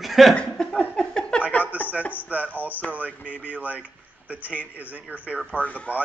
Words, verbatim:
I got the sense that also like maybe like the taint isn't your favorite part of the body.